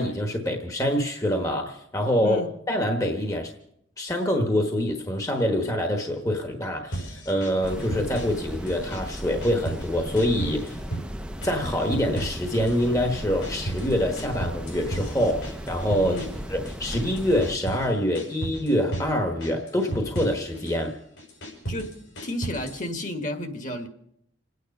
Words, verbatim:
已经是北部山区了嘛，然后再往北一点山更多，所以从上面流下来的水会很大，嗯，就是再过几个月它水会很多，所以再好一点的时间应该是十月的下半个月之后，然后十一月、十二月、一月、二月都是不错的时间。就听起来天气应该会比较